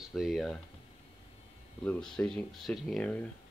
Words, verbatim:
The uh, little sitting sitting area.